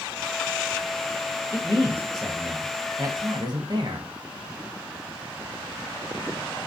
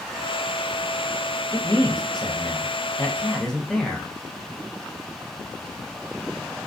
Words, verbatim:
It means, said Mill, that cat isn't there.